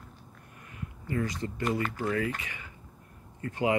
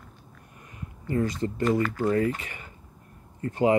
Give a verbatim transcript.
There's the billy brake. You apply